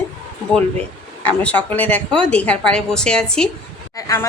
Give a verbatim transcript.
বলবে। আমরা সকলে দেখো দীঘার পাড়ে বসে আছি। আর আমার